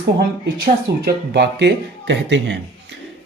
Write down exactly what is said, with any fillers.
को हम इच्छा सूचक वाक्य कहते हैं।